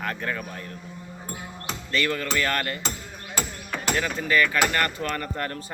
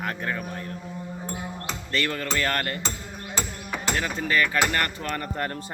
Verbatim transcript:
ആഗ്രഹമായിരുന്നു. ദൈവകൃപയാൽ ജനത്തിൻ്റെ കഠിനാധ്വാനത്താലും